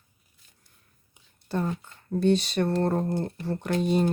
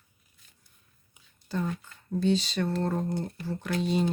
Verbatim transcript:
Так, більше ворогу в Україні